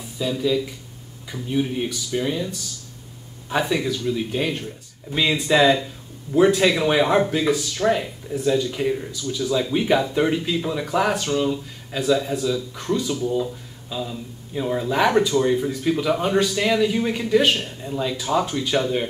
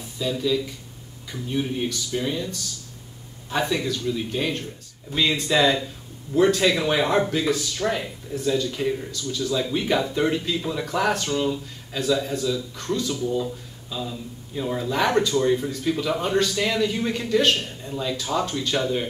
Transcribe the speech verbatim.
authentic community experience, I think is really dangerous. It means that we're taking away our biggest strength as educators, which is like we got thirty people in a classroom as a, as a crucible, um, you know, or a laboratory for these people to understand the human condition and like talk to each other